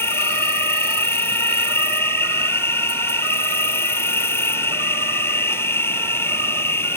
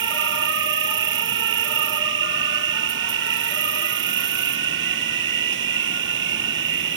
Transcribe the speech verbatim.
(no speech)